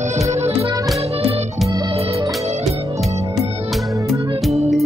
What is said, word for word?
(no speech)